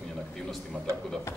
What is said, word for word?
aktivnostima, tako da